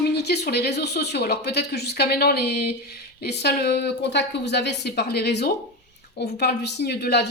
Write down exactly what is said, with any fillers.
communiquer sur les réseaux sociaux. Alors peut-être que jusqu'à maintenant, les, les seuls contacts que vous avez, c'est par les réseaux. On vous parle du signe de la